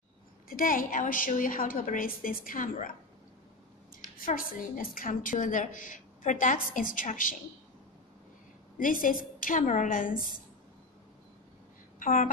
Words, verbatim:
Today, I will show you how to operate this camera. Firstly, let's come to the product instruction. This is camera lens, power